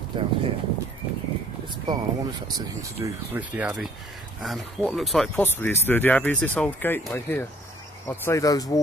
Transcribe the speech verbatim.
down here. This barn, I wonder if that's anything to do with the Abbey. And what looks like possibly is the, the Abbey is this old gateway here. I'd say those walls